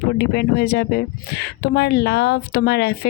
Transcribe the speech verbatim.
উপর ডিপেন্ড হয়ে যাবে। তোমার লাভ, তোমার অ্যাফেকশন